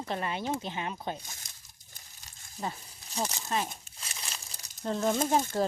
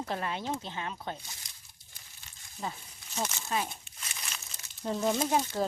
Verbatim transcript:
กระไรยุ่งที่หามข่อยนะหกให้หล่นๆไม่ยังเกิด